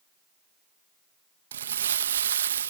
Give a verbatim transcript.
(no speech)